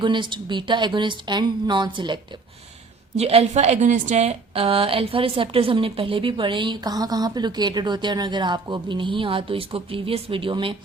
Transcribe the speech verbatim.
Agonist, beta agonist and non selective. जो alpha agonist है, alpha receptors हमने पहले भी पढ़े, ये कहाँ कहाँ पे लोकेटेड होते हैं, और अगर आपको अभी नहीं याद तो इसको प्रीवियस वीडियो में